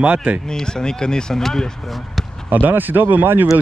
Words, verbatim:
Matej? Nisam, nikad nisam ni bio spreman. A danas si dobio manju veličinu.